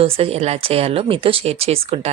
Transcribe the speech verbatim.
దోశ ఎలా చేయాలో మీతో షేర్ చేసుకుంటాను.